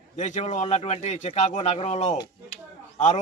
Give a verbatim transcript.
దేశంలో ఉన్నటువంటి చికాగో నగరంలో